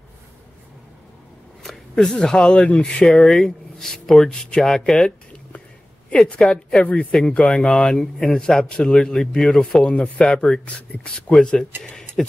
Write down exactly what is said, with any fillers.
This is Holland Sherry sports jacket. It's got everything going on, and it's absolutely beautiful, and the fabric's exquisite. It's